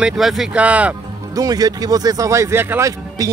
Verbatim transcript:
vai ficar de um jeito que você só vai ver aquelas pinhas.